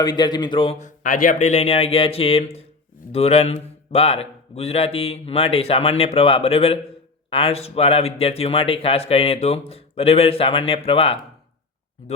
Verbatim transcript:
વિદ્યાર્થી મિત્રો, આજે આપણે લઈને આવી ગયા છીએ ધોરણ બાર ગુજરાતી માટે સામાન્ય પ્રવાહ. બરાબર, આર્ટ્સવાળા વિદ્યાર્થીઓ માટે ખાસ કરીને તો બરાબર સામાન્ય પ્રવાહ